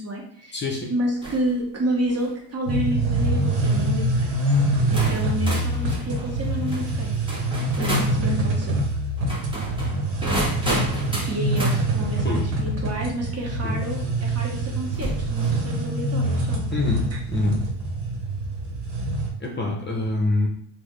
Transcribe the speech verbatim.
não é? Sim, sim. Mas que, que me avisou que alguém me fazia você, não me sei. E ela me falou que você, mas não me sei. E aí há conversões espirituais, mas que é raro, é raro isso acontecer, porque são pessoas aleatórias só. Uhum, uhum. Epá, hum,